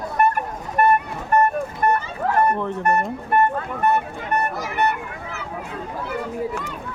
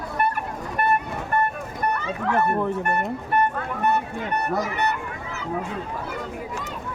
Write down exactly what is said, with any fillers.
ওই যে দেখেন